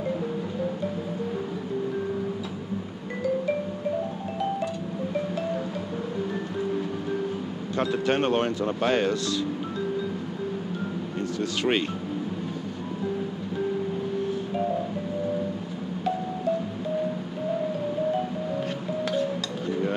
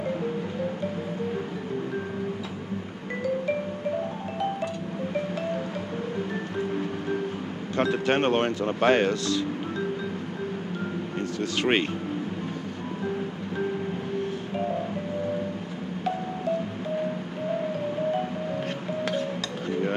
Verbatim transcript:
Cut the tenderloins on a bias into three.